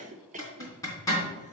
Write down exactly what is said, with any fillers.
(no speech)